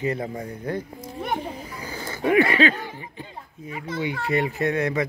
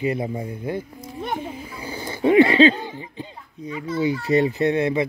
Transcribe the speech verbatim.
खेल हमारे से ये भी वही खेल खेल रहे हैं।